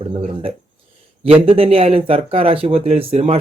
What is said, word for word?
ആവശ്യപ്പെടുന്നവരുണ്ട്. എന്തു തന്നെയായാലും സർക്കാർ ആശുപത്രിയിൽ സിനിമാ